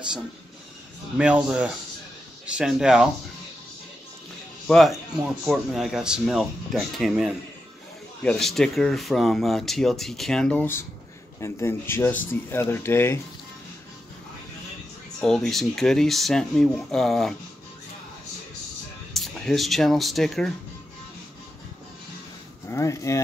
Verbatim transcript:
Some mail to send out, but more importantly, I got some mail that came in. We got a sticker from uh, T L T Candles, and then just the other day, Oldies and Goodies sent me uh, his channel sticker. All right, and